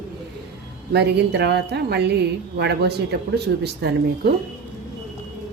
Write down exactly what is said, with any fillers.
మరిగిన తర్వాత మళ్ళీ వడబోసేటప్పుడు చూపిస్తాను మీకు.